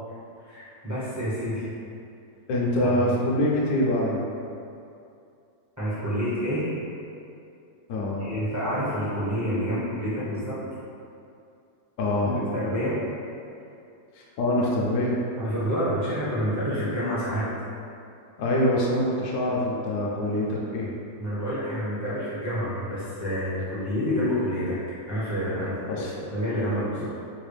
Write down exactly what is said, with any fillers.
بس يا سيدي. انت في كلية ايه بقى؟ انا في كليه ايه؟ اه. انت عارف الكليه اللي جنب كليتك بالظبط؟ اه. في تربيه. اه انا في تربية. انا في تجاره، مش احنا كنا بنتقابل في الجامعه ساعات؟ ايوه بس انا ما كنتش اعرف انت كليتك ايه. ما انا بقول لك احنا بنتقابل في الجامعه، بس آه، كليتي جنب كليتك. انا في انا في اصلا. التربيه اللي جنبك بالظبط.